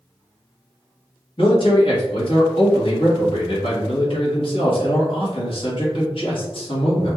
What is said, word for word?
Military exploits are openly reprobated by the military themselves and are often the subject of jests among them.